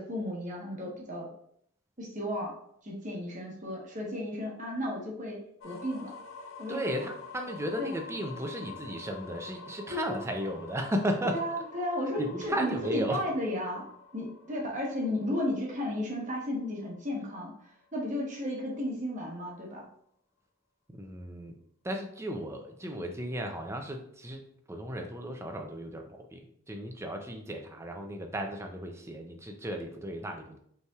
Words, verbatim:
父母一样，都比较不希望去见医生，说说见医生啊，那我就会得病了。我说对他，他们觉得那个病不是你自己生的，是是看了才有的，对啊，对啊，我说你不这是你自看就没有。己带的呀，你对吧？而且你如果你去看了医生，发现自己很健康，那不就吃了一颗定心丸吗？对吧？嗯，但是据我据我经验，好像是其实普通人多多少少都有点毛病，就你只要去一检查，然后那个单子上就会写你这这里不对，那里不